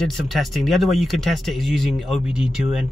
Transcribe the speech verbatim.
did some testing. The other way you can test it is using O B D two and